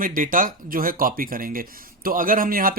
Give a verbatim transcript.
में डेटा जो है कॉपी करेंगे। तो अगर हम यहाँ पे